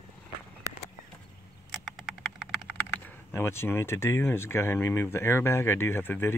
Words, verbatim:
Now what you need to do is go ahead and remove the airbag. I do have a video